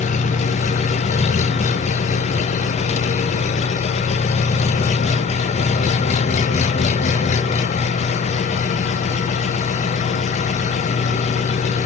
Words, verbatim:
(no speech)